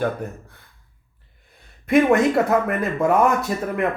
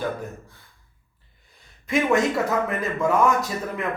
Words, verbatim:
जाते हैं। फिर वही कथा मैंने बराह क्षेत्र में